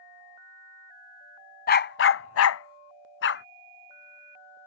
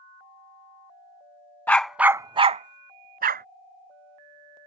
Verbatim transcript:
(no speech)